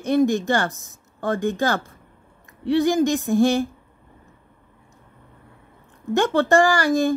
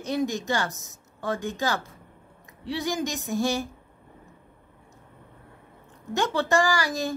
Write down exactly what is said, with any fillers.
in the gaps or the gap using this here. Depụtara anyị